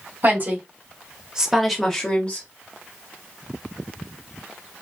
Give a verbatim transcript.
twenty. Spanish mushrooms.